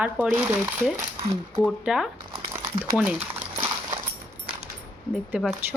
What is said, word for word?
তারপরেই রয়েছে গোটা ধনে, দেখতে পাচ্ছ।